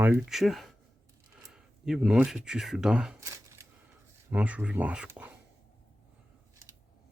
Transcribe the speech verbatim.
і вносячи сюди нашу змазку.